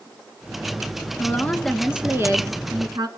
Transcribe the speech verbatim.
Along as Demon Slayer, you have